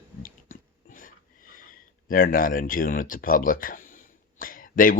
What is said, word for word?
they're not in tune with the public. They